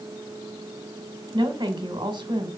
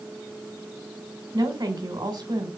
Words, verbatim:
No thank you, I'll swim.